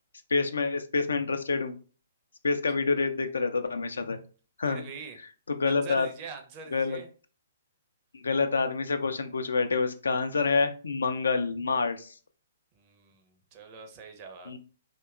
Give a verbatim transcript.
Space में space में interested हूँ। स्पेस का वीडियो देख देखता रहता था हमेशा से। हाँ, रियली? तो गलत आंसर आ, दीजिए, आंसर दीजिए। गलत गलत आदमी से क्वेश्चन पूछ बैठे हो। इसका आंसर है मंगल, मार्स। हम्म, चलो सही जवाब।